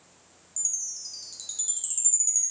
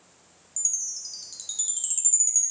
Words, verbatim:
(no speech)